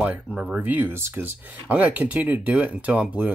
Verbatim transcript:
my reviews, because I'm going to continue to do it until I'm blue